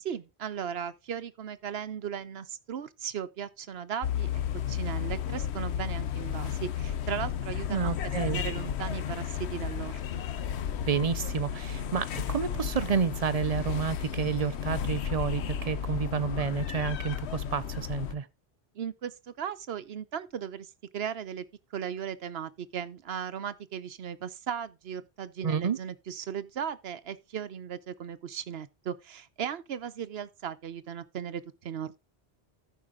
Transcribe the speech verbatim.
Sì, allora, fiori come calendula e nastruzio piacciono ad api e coccinelle e crescono bene anche in vasi. Tra l'altro aiutano Ah, anche a okay, tenere lontani i parassiti dall'orto. benissimo. Ma come posso organizzare le aromatiche, gli ortaggi e i fiori perché convivano bene, cioè anche in poco spazio sempre? In questo caso, intanto dovresti creare delle piccole aiuole tematiche, aromatiche vicino ai passaggi, ortaggi nelle Mh-mh. zone più soleggiate e fiori invece come cuscinetto. E anche i vasi rialzati aiutano a tenere tutto in ordine.